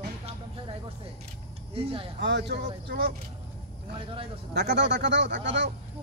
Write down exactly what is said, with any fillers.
চলো চলো ধাক্কা দাও ধাক্কা দাও ধাক্কা দাও